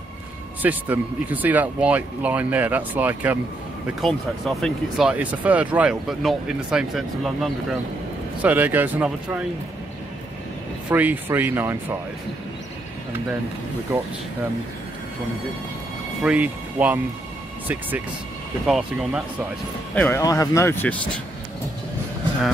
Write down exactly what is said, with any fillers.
system. You can see that white line there, that's like um, the contacts. I think it's like it's a third rail, but not in the same sense of London Underground. So there goes another train, three three nine five, and then we've got um, which one is it? three one six six departing on that side. Anyway, I have noticed